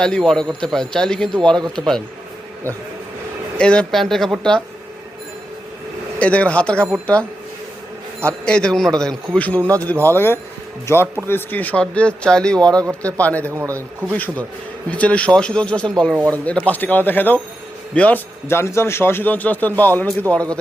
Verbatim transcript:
চাইলেই অর্ডার করতে পারেন, চাইলেই কিন্তু অর্ডার করতে পারেন। এই দেখেন প্যান্টের কাপড়টা, এই দেখেন হাতের কাপড়টা, আর এই দেখুন উন্নাটা দেখেন খুবই সুন্দর উন্না। যদি ভালো লাগে জটপট স্ক্রিনশট দিয়ে চাইলেই অর্ডার করতে পারেন। এই দেখুন উন্নাটা দেখেন খুবই সুন্দর। যদি চাইলে সরাসরি অঞ্চল আসতেন বা অনলাইনে অর্ডার করতে, এটা পাঁচটি কালার দেখা দাও ভিউয়ার্স। জানি জানেন সরাসরি অঞ্চল আসতেন বা অনলাইনে কিন্তু অর্ডার করতে